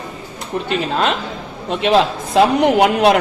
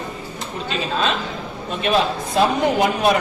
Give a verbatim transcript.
கொடுத்தீங்கன்னா ஓகேவா some one வரணும்.